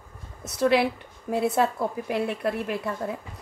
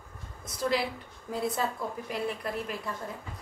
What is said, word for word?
Student मेरे साथ copy pen लेकर ही बैठा करें।